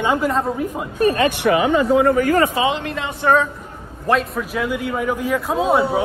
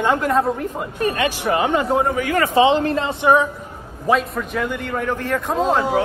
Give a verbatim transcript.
and I'm gonna have a refund. Extra, I'm not going over. You gonna follow me now, sir? White fragility right over here. Come on, bro.